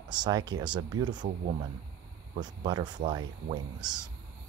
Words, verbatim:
Psyche as a beautiful woman with butterfly wings.